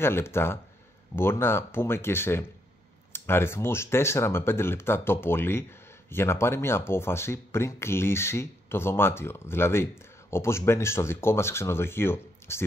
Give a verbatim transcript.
λεπτά, μπορεί να πούμε και σε αριθμούς τέσσερα με πέντε λεπτά το πολύ, για να πάρει μια απόφαση πριν κλείσει το δωμάτιο. Δηλαδή, όπως μπαίνει στο δικό μας ξενοδοχείο στη